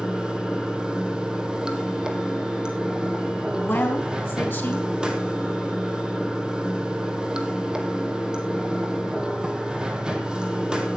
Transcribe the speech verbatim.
"Well," said she,